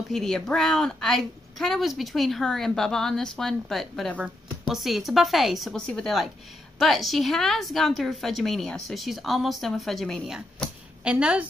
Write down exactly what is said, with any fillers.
Encyclopedia Brown. I kind of was between her and Bubba on this one, but whatever. We'll see. It's a buffet, so we'll see what they like. But she has gone through Fudgemania, so she's almost done with Fudgemania. And those